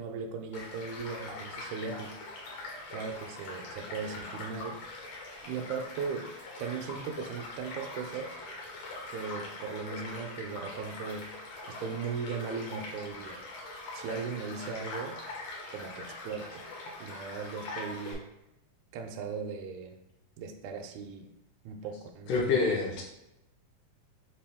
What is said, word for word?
No hablé con ella todo el día, entonces ella claro que se, se puede sentir mal. Y aparte, también siento que son tantas cosas que por lo mismo que de repente estoy muy de mal humor todo el día. Si alguien me dice algo, como que exploto. Y la verdad yo estoy cansado de, de estar así un poco, ¿no? Creo que